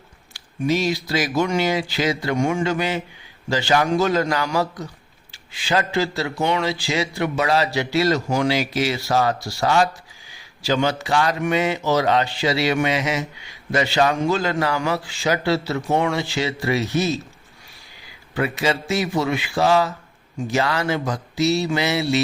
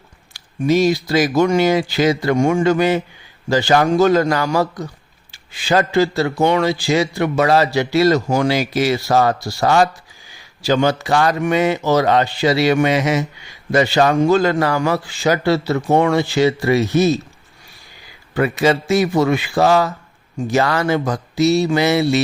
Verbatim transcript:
निस्त्रिगुण्य क्षेत्र मुंड में दशांगुल नामक षठ त्रिकोण क्षेत्र बड़ा जटिल होने के साथ साथ चमत्कार में और आश्चर्य में है। दशांगुल नामक षठ त्रिकोण क्षेत्र ही प्रकृति पुरुष का ज्ञान भक्ति में ली